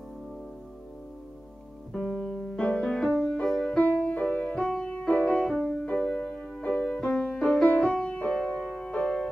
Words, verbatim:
(no speech)